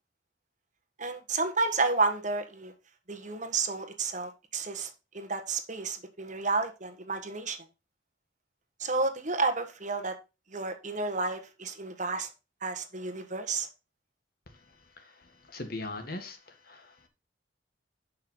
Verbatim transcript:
And sometimes I wonder if the human soul itself exists in that space between reality and imagination. So, do you ever feel that your inner life is in vast as the universe? To be honest,